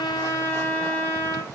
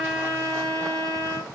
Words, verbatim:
(no speech)